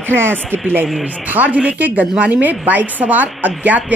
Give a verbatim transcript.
Scipy live news. धार जिले के गंधवानी में बाइक सवार अज्ञात